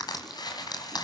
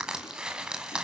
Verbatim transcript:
(no speech)